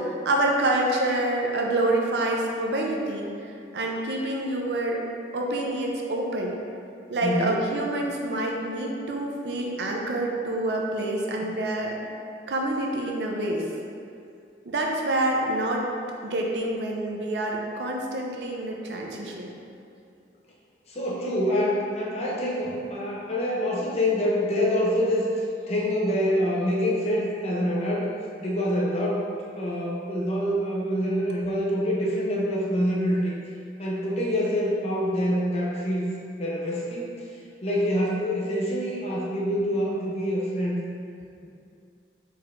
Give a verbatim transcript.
Our culture uh, glorifies mobility and keeping your opinions open. Like uh, humans might need to feel anchored to a place and a community in a ways. That's where not getting when we are constantly in a transition. So true, and and I think, uh, and I also think that there's also this thing where uh, making friends as an adult requires a lot, uh, lot uh, requires a totally different level of vulnerability, and putting yourself out there that feels very risky. Like you have to essentially ask people to uh, to be your friend